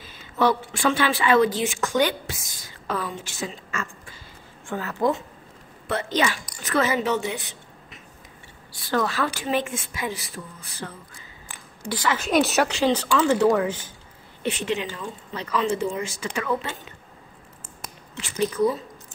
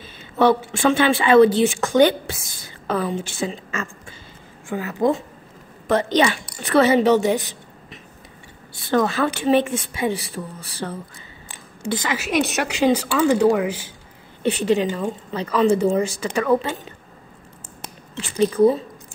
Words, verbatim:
Well, sometimes I would use Clips, um, which is an app from Apple. But yeah, let's go ahead and build this. So how to make this pedestal. So there's actually instructions on the doors, if you didn't know, like on the doors that they're open, which is pretty cool.